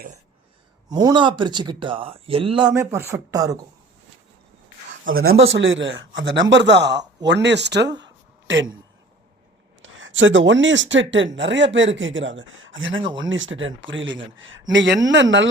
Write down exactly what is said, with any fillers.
மூணாக பிரிச்சுக்கிட்டா எல்லாமே பர்ஃபெக்டாக இருக்கும். அந்த நம்பர் சொல்லிடுறேன், அந்த நம்பர் தான் ஒன் இஸ்டு டென். ஸோ இந்த ஒன் இஸ்டு டென் நிறைய பேர் கேட்குறாங்க, அது என்னங்க ஒன் இஸ்டு டென் புரியலைங்க. நீ என்ன நல்ல